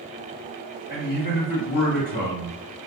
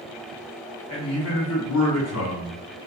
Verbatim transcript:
And even if it were to come,